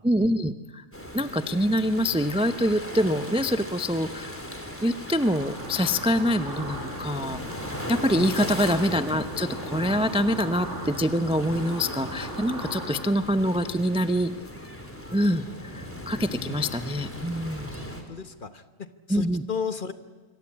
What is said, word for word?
うんうん。なんか気になります。意外と言っても、ね、それこそ、言っても差し支えないものなのか、やっぱり言い方がダメだな、ちょっとこれはダメだなって自分が思い直すか、いやなんかちょっと人の反応が気になり、うん、かけてきましたね。うん。当ですか。で、それきっうんうん。とそれ